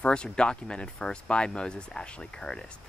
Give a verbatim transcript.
first or documented first by Moses Ashley Curtis.